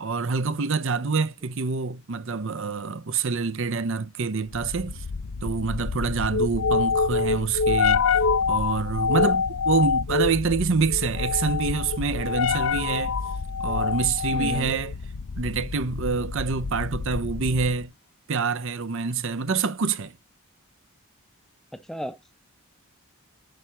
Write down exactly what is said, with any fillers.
और हल्का फुल्का जादू है क्योंकि वो मतलब अ, उससे रिलेटेड है, नर्क के देवता से। तो वो मतलब थोड़ा जादू, पंख है उसके। और मतलब वो मतलब एक तरीके से मिक्स है, एक्शन भी है उसमें, एडवेंचर भी है, और मिस्ट्री भी है, हम्म। डिटेक्टिव का जो पार्ट होता है वो भी है, प्यार है, रोमांस है, मतलब सब कुछ है। अच्छा।